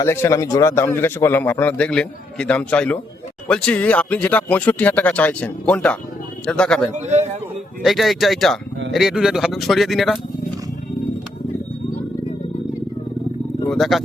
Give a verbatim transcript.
Collection আমি জোড়া দাম জিজ্ঞাসা করলাম, আপনারা দেখলেন কি দাম চাইলো। বলছি আপনি যেটা পঁয়ষট্টি হাজার টাকা চাইছেন কোনটা এটা দেখাবেন? এইটা এইটা এইটা এটা একটু একটু হালকা সরিয়ে দিন, এটা তো দেখা